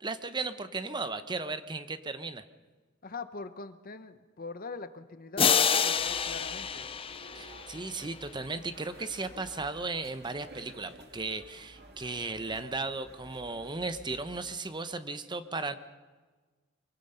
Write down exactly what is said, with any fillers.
La estoy viendo porque ni modo, va, quiero ver que, en qué termina. Ajá, por, conten por darle la continuidad claramente. Sí, sí, totalmente. Y creo que sí ha pasado en, en varias películas, porque que le han dado como un estirón. No sé si vos has visto para